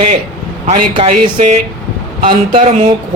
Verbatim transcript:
आहे आणि काहीसे अंतर्मुख